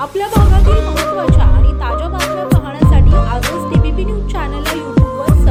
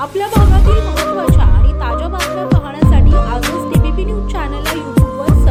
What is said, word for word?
आपल्या भागातील महत्त्वाच्या आणि ताज्या बातम्या पाहण्यासाठी आजच टीबीपी न्यूज चॅनलला यूट्यूबवर